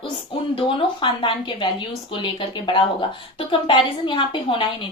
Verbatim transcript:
उस उन दोनों खानदान के वैल्यूज को लेकर के बड़ा होगा। तो कंपैरिजन यहाँ पे होना ही नहीं